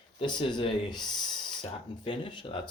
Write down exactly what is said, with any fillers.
This is a satin finish, so that's